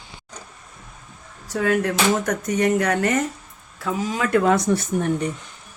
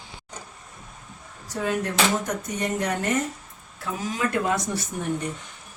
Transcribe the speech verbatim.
చూడండి, మూత తీయంగానే కమ్మటి వాసన వస్తుందండి.